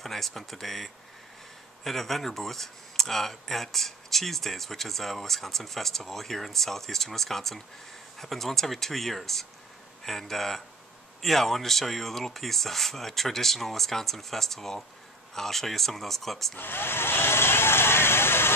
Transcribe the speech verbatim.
and I spent the day at a vendor booth uh, at Cheese Days, which is a Wisconsin festival here in southeastern Wisconsin. Happens once every two years. And uh, yeah, I wanted to show you a little piece of a traditional Wisconsin festival. I'll show you some of those clips now.